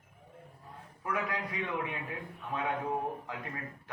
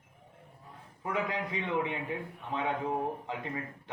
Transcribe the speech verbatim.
product and field oriented हमारा जो ultimate